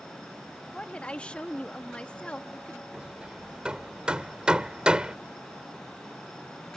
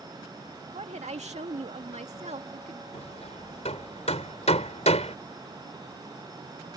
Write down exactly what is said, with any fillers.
What had I shown you of myself?